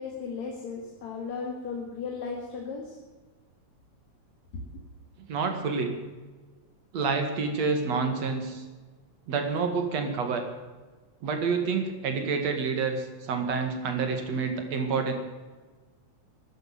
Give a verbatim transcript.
is the lessons uh, learned from real life struggles? Not fully. Life teaches nonsense that no book can cover. But do you think educated leaders sometimes underestimate the important?